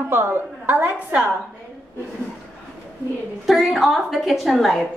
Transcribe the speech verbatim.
Alexa, turn off the kitchen light.